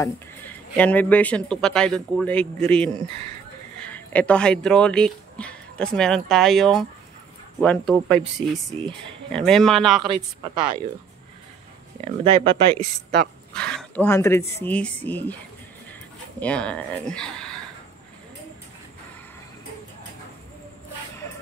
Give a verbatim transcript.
Yan, may version two pa tayo doon, kulay green. Ito, hydraulic. Tapos meron tayong one twenty-five c c. Yan, may mga naka-crates pa tayo. Yan, madami pa tayo stock. two hundred c c. Yan.